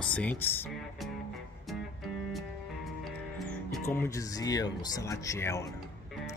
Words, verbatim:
inocentes. E como dizia o Salatiel,